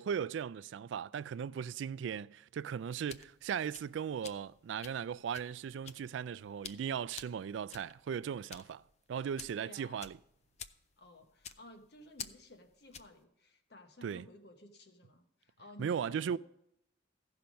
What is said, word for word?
会有这样的想法，但可能不是今天，就可能是下一次跟我哪个哪个华人师兄聚餐的时候，一定要吃某一道菜，会有这种想法，然后就写在计划里。哦哦，就是说你是写在计划里，打算对，回国去吃是吗？哦，没有啊，就是